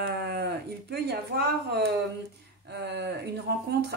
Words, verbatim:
Euh, il peut y avoir euh, euh, une rencontre